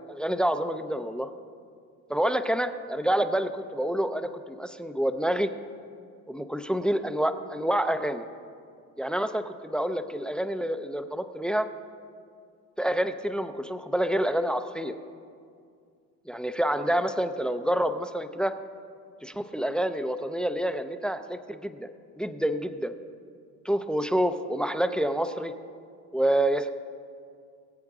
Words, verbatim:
الأغاني دي عظيمة جدا والله. طب أقول لك أنا أرجع لك بقى اللي كنت بقوله، أنا كنت مقسم جوه دماغي أم كلثوم دي لأنواع أنواع أغاني. يعني أنا مثلا كنت بقول لك الأغاني اللي ارتبطت بيها، في أغاني كتير لأم كلثوم خد بالك غير الأغاني العاطفية. يعني في عندها مثلا أنت لو جرب مثلا كده تشوف الأغاني الوطنية اللي هي غنتها هتلاقي كتير جدا جدا جدا. طوف وشوف ومحلكي يا مصري ويا